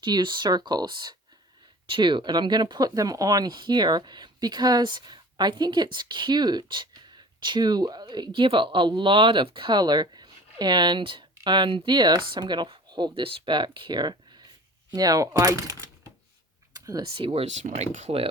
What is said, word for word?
to use circles too. And I'm going to put them on here because I think it's cute to give a, a lot of color. And on this, I'm going to hold this back here. Now, I, let's see, where's my clip?